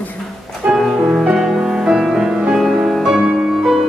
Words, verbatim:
(no speech)